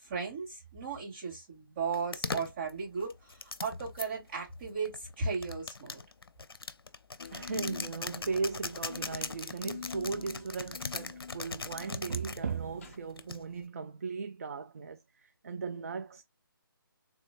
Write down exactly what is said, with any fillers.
Friends, no issues. Boss or family group, autocorrect activates chaos mode. Yeah, face recognition is so disrespectful. One day it unlocks your phone in complete darkness, and the next